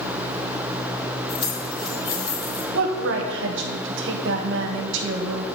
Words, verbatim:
What right had you to take that man into your room?